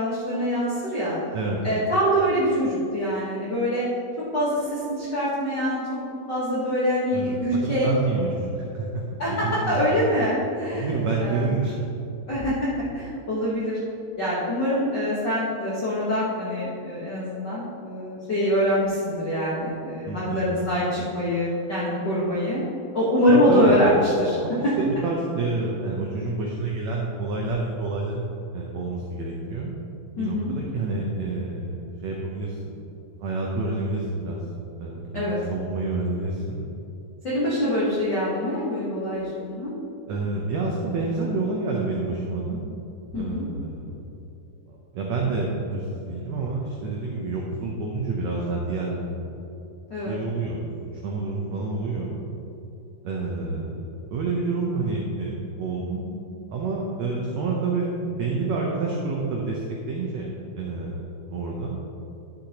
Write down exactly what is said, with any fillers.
davranışlarına yansır ya. Evet. Eee, tam da öyle bir çocuktu yani. Hani, böyle, çok fazla sesini çıkartmayan, çok fazla, böyle, hani, Evet. Bakayım ben ürkek. miyim o çocuk? Öyle mi? Bilmiyorum, belki Eee benimdir. Olabilir. Yani, umarım, eee, sen, eee, sonradan, hani, eee, en azından, ııı, şeyi öğrenmişsindir yani, eee, haklarına Muhtemelen. sahip çıkmayı, kendini korumayı. O umarım Tabii, o da tabii. öğrenmiştir. Ama, işte, bu tarz, eee, hani, o çocuğun başına gelen olaylar gibi olayların, eee, olması gerekiyor Hı bir hı. noktada ki, hani, eee, şey yapabilesin, hayatı öğrenebilesin biraz. Eee, kendini Evet. savunmayı öğrenebilesin. Senin başına böyle bir şey geldi mi? Böyle bir olay yaşadın mı? Eee, ya, aslında benzer bir olay geldi benim başıma da. Hı Eee, hı. ya, ben de hırsız değildim ama, işte, dediğim gibi yoksul olunca biraz daha diğer, hani, Evet. şey oluyor, suçlama durumu falan oluyor. Eee, öyle bir durum, hani, eee, oldu ama, eee, sonra tabii belli bir arkadaş grubu tabii destekleyince, eee, orada